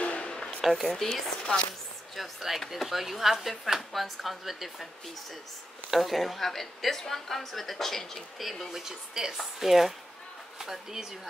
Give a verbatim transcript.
Okay. These comes just like this, but you have different ones comes with different pieces. So okay. We don't have it. This one comes with a changing table, which is this. Yeah. But these you